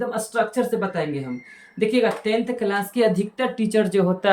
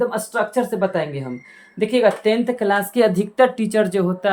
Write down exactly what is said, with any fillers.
एकदम स्ट्रक्चर से बताएंगे हम। देखिएगा टेंथ क्लास के अधिकतर टीचर जो होता है